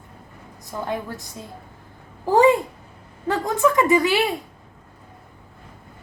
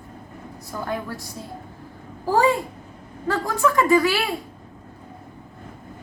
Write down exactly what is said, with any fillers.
So I would say, "Uy, nagunsa ka diri?"